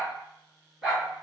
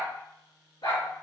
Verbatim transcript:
(no speech)